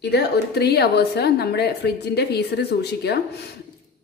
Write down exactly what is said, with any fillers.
ഇത് ഒരു three hours നമ്മുടെ ഫ്രിഡ്ജിന്റെ ഫീസറിൽ സൂക്ഷിക്കുക.